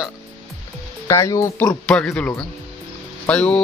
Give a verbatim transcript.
kayu purba gitu loh kan, kayu